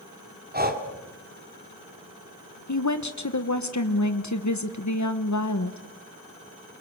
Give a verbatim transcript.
He went to the western wing to visit the young Violet.